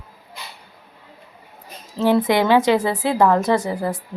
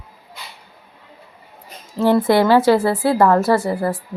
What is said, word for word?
నేను సేమియా చేసేసి దాల్చా చేసేస్తున్నాను.